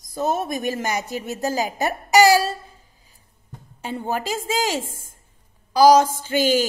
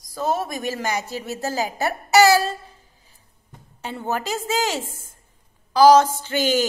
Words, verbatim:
So we will match it with the letter L. And what is this? Ostrich.